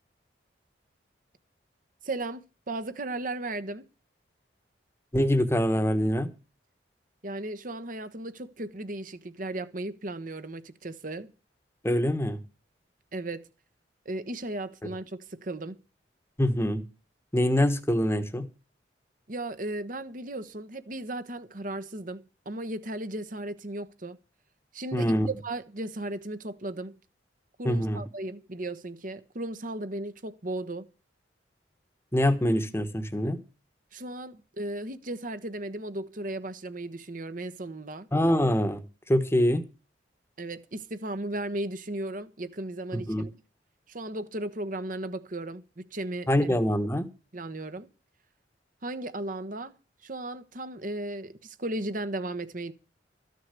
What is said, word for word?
Selam. Bazı kararlar verdim. Ne gibi kararlar verdin İrem? Yani şu an hayatımda çok köklü değişiklikler yapmayı planlıyorum açıkçası. Öyle mi? Evet. E, iş hayatından çok sıkıldım. Hı hı. Neyinden sıkıldın en çok? Ya e, ben biliyorsun hep bir zaten kararsızdım ama yeterli cesaretim yoktu. Şimdi ilk Hı defa cesaretimi topladım. hı. Hı. Kurumsaldayım biliyorsun ki. Kurumsal da beni çok boğdu. Ne yapmayı düşünüyorsun şimdi? Şu an e, hiç cesaret edemedim, o doktoraya başlamayı düşünüyorum en sonunda. Aa, çok iyi. Evet, istifamı vermeyi düşünüyorum yakın bir Hı zaman hı. için. Şu an doktora programlarına bakıyorum. Bütçemi e, Hangi alanda? planlıyorum. Hangi alanda? Şu an tam e, psikolojiden devam etmeyi